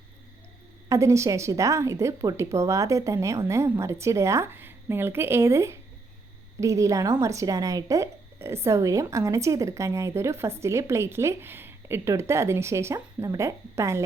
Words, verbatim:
അതിനുശേഷം ഇതാ ഇത് പൊട്ടിപ്പോവാതെ തന്നെ ഒന്ന് മറിച്ചിടുക. നിങ്ങൾക്ക് ഏത് രീതിയിലാണോ മറിച്ചിടാനായിട്ട് സൗകര്യം അങ്ങനെ ചെയ്തെടുക്കാം. ഞാൻ ഇതൊരു ഫസ്റ്റിൽ പ്ലേറ്റിൽ ഇട്ടുകൊടുത്ത് അതിനുശേഷം നമ്മുടെ പാനിലേക്ക്